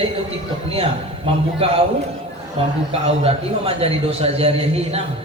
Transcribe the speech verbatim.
Itu TikToknya membuka au, membuka aurat ini menjadi dosa jariah hinang.